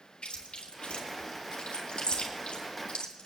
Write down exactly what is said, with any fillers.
(no speech)